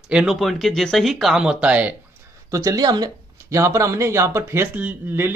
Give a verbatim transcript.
एनो point के जैसा ही काम होता है। तो चलिए हमने यहाँ पर हमने यहाँ पर फेस ले